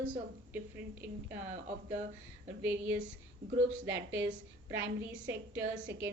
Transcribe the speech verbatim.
of different in, uh, of the various groups, that is primary sector, secondary